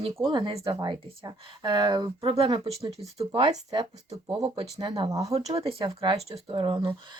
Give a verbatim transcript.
Ніколи не здавайтеся. Проблеми почнуть відступати, це поступово почне налагоджуватися в кращу сторону.